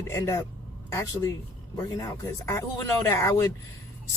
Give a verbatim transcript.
end up actually working out, because I who would know that I would